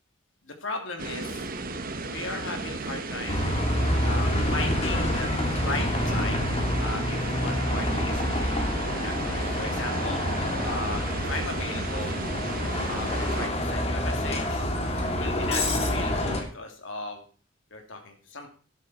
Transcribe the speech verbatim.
The problem is we are having a hard time uh, finding the right time uh, if one party is productive. For example, uh, if I'm available, uh, try to send you a message, you will be not available because of you're talking to some